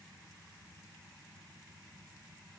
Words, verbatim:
(no speech)